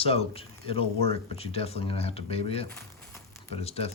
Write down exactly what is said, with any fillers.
soaked, it'll work, but you're definitely gonna have to baby it. But it's definitely